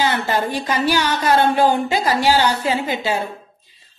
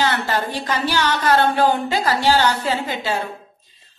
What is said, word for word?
అంటారు. ఈ కన్యా ఆకారంలో ఉంటే కన్యా రాశి అని పెట్టారు.